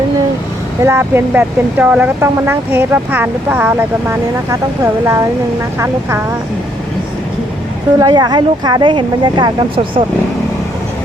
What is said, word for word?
นึงเวลาเปลี่ยนแบตเปลี่ยนจอแล้วก็ต้องมานั่งเทสว่าผ่านหรือเปล่าอะไรประมาณนี้นะคะต้องเผื่อเวลานิดนึงนะคะลูกค้าคือเราอยากให้ลูกค้าได้เห็นบรรยากาศกันสดๆ